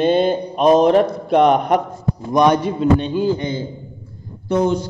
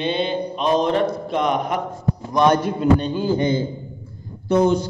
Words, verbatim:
औरत का हक वाजिब नहीं है तो